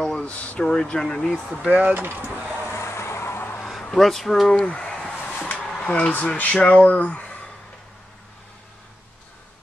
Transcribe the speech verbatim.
As storage underneath the bed. Restroom has a shower